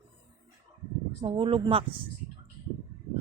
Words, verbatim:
Mahulog, Max.